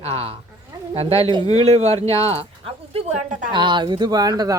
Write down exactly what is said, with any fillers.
ആ എന്തായാലും വീട് പറഞ്ഞ ആ ഇത് വേണ്ടതാ